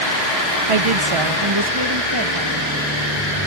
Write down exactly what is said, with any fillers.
I did so, and was really quite happy.